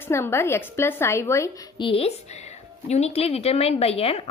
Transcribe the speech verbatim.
number x plus iy is uniquely determined by an